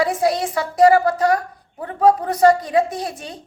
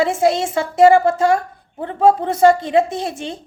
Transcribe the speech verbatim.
ସେଇ ସତ୍ୟର ପଥ ପୂର୍ବ ପୁରୁଷ କିରତି ହେଜି